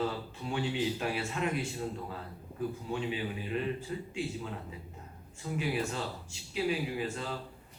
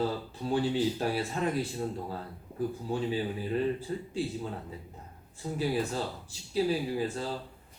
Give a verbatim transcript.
부모님이 이 땅에 살아계시는 동안 그 부모님의 은혜를 절대 잊으면 안 됩니다. 성경에서 십계명 중에서